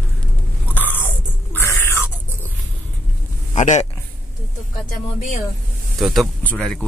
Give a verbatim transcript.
Ada. Tutup kaca mobil. Tutup sudah dikunci.